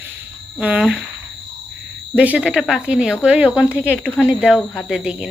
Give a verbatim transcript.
বেশি তো একটা পাখি নেই, ওকে ওখান থেকে একটুখানি দাও ভাতে দিকে।